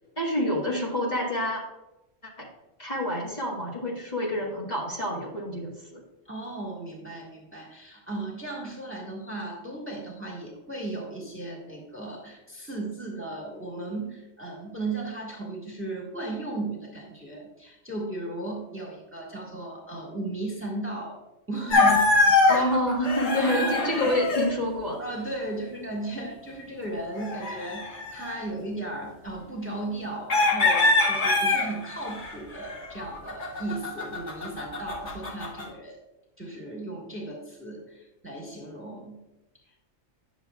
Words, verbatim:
但是有的时候大家开玩笑嘛，就会说一个人很搞笑，也会用这个词。哦，明白明白。呃，这样说来的话，东北的话也会有一些那个四字的，我们呃不能叫它成语，就是惯用语的感觉。就比如有一个叫做呃五迷三道。哦，对，这这个我也听说过。呃，对，就是感觉就是这个人感觉他有一点儿呃不着调，然后就是不是很靠谱的这样的意思，五迷三道，说他这个人就是用这个词来形容。